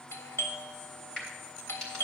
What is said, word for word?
(no speech)